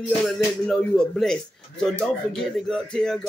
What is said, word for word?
Let me know you are blessed. So don't forget to go tell God.